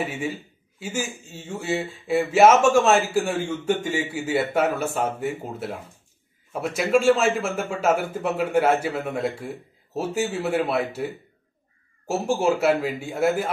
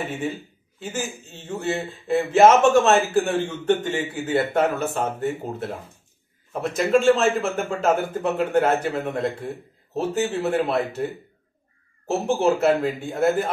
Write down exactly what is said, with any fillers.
രീതിയിൽ ഇത് വ്യാപകമായിരിക്കുന്ന ഒരു യുദ്ധത്തിലേക്ക് ഇത് എത്താനുള്ള സാധ്യതയും കൂടുതലാണ്. അപ്പൊ ചെങ്കടലുമായിട്ട് ബന്ധപ്പെട്ട് അതിർത്തി പങ്കിടുന്ന രാജ്യം എന്ന നിലക്ക് ഹൂത്തി വിമതരുമായിട്ട് കൊമ്പ് കോർക്കാൻ വേണ്ടി, അതായത്